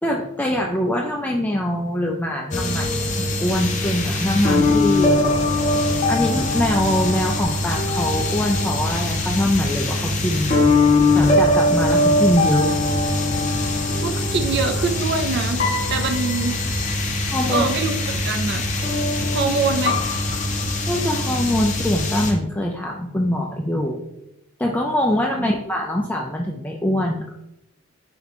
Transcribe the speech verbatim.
แต่แต่อยากรู้ว่าทำไมแมวหรือหมาทำมันอ้วนขึ้นอะทั้งที่อันนี้แมวแมวของตาเขาอ้วนเพราะอะไรเขาทำหมันเลยว่าเขากินหลังจากกลับมาแล้วเขากินเยอะเขาก็กินเยอะขึ้นด้วยนะแต่มันฮอร์โมนไม่รู้เหมือนกันอะฮอร์โมนไหมน่าจะฮอร์โมนเปลี่ยนก็เหมือนเคยถามคุณหมออยู่แต่ก็งงว่าทำไมหมาน้องสาวมันถึงไม่อ้วน